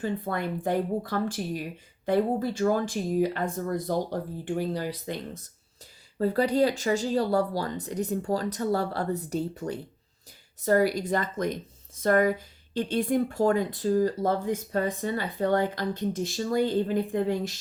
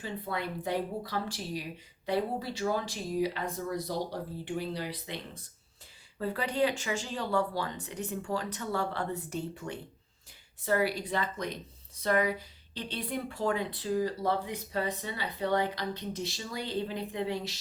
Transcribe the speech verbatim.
twin flame, they will come to you. They will be drawn to you as a result of you doing those things. We've got here, treasure your loved ones. It is important to love others deeply. So exactly. So it is important to love this person, I feel like, unconditionally, even if they're being